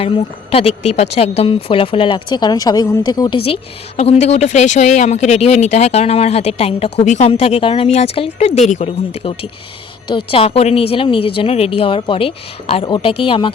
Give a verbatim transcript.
আর মুখটা দেখতেই পাচ্ছ একদম ফোলা ফোলা লাগছে, কারণ সবাই ঘুম থেকে উঠেছি। আর ঘুম থেকে উঠে ফ্রেশ হয়ে আমাকে রেডি হয়ে নিতে হয়, কারণ আমার হাতের টাইমটা খুবই কম থাকে, কারণ আমি আজকাল একটু দেরি করে ঘুম থেকে উঠি। তো চা করে নিয়েছিলাম নিজের জন্য রেডি হওয়ার পরে, আর ওটাকেই আমাকে